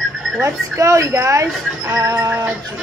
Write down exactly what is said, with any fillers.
let's go, you guys. Uh,